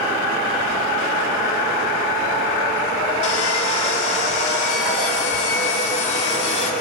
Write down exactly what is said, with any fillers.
(no speech)